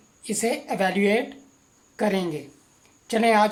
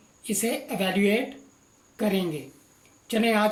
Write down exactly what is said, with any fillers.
इसे एवेल्यूएट करेंगे। चलें आज